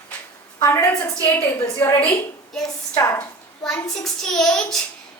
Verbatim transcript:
one hundred sixty-eight tables. You are ready? Yes. Start. one hundred sixty-eight